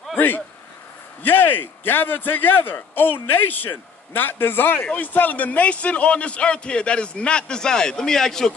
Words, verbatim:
Read. Yea, gather together, O nation, not desired. So he's telling the nation on this earth here that is not desired. Let me ask you a